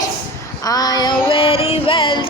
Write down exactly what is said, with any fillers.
I am very well